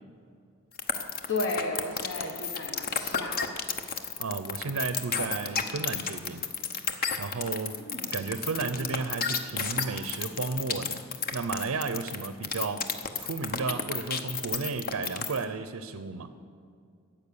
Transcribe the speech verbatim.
对，我现在住在马来西亚。啊，我现在住在芬兰这边，然后感觉芬兰这边还是挺美食荒漠的。那马来亚有什么比较出名的，或者说从国内改良过来的一些食物吗？